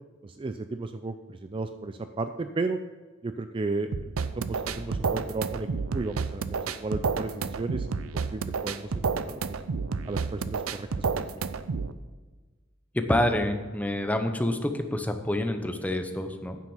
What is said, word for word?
Pues, ese tiempo un poco presionados por esa parte, pero yo creo que somos hacemos un buen trabajo en equipo y vamos a tener tomar las mejores decisiones y confío en que podemos encontrarnos a las personas correctas para nosotros. Qué padre, me da mucho gusto que pues se apoyen entre ustedes dos, ¿no?